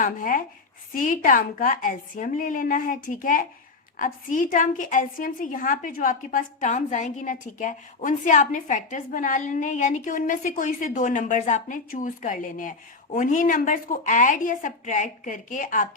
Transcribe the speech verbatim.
Term है, सी term का LCM ले लेना है, ठीक है। अब सी टर्म के एलसीएम से यहाँ पे जो आपके पास टर्म्स आएंगी ना, ठीक है, उनसे आपने फैक्टर्स बना लेने हैं, यानी कि उनमें से कोई से दो नंबर्स आपने चूज कर लेने हैं। उन्हीं नंबर्स को ऐड या सब्ट्रैक्ट करके आप